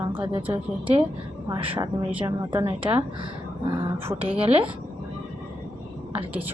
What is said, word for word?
লঙ্কা দুটো কেটে পাঁচ সাত মিনিটের মতন এটা ফুটে গেলে আর কিছু